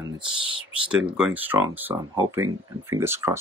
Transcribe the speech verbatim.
and it's still going strong. So I'm hoping and fingers crossed